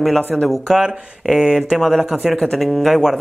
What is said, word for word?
la opción de buscar, eh, el tema de las canciones que tengáis guardadas